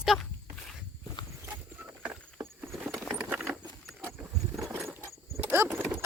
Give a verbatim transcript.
Let's go. Oop.